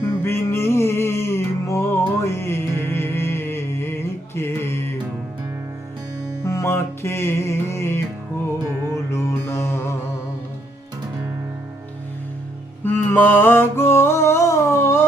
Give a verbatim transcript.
বিনিময়ে কেউ মাকে ভুলো না। মাগো